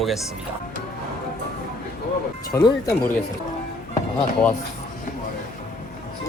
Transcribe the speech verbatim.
보겠습니다. 저는 일단 모르겠어요. 아, 더 왔어.